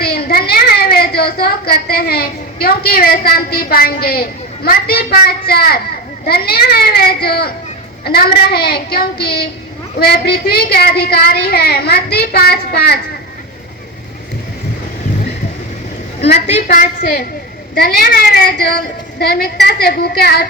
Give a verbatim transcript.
धन्य है वे जो शोक करते हैं क्योंकि वे शांति पाएंगे। मत्ती पाँच चार। धन्य है वे जो नम्र हैं क्योंकि वे पृथ्वी के अधिकारी हैं। मत्ती पाँच पाँच। मत्ती पाँच छः। धन्य है वे जो धार्मिकता से भूखे और